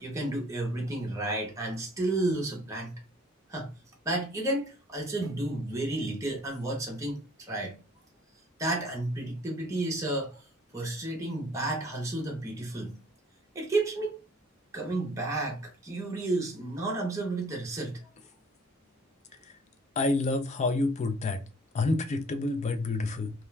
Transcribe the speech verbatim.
You can do everything right and still lose a plant. Huh. But you can also do very little and watch something thrive. That unpredictability is a frustrating but also the beautiful. It keeps me coming back, curious, not observed with the result. I love how you put that. Unpredictable but beautiful.